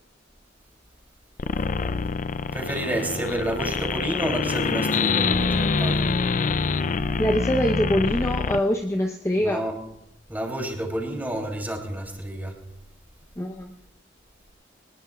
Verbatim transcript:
Preferiresti avere la voce di Topolino o la risata di una strega? La risata di Topolino o la voce di una strega? No, la voce di Topolino o la risata di una strega? Ah.